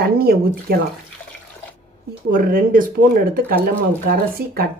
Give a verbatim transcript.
தண்ணியை ஊற்றிக்கலாம். ஒரு ரெண்டு ஸ்பூன் எடுத்து கடல மாவு கரைச்சி கட்